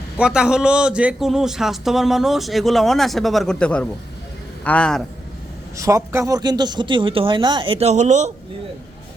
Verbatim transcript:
কথা হলো যে কোনো স্বাস্থ্যবান মানুষ এগুলো অনায়াসে ব্যবহার করতে পারবো। আর সব কাপড় কিন্তু সুতি হইতে হয় না, এটা হলো